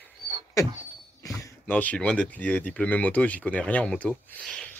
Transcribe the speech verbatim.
Non, je suis loin d'être diplômé moto, j'y connais rien en moto.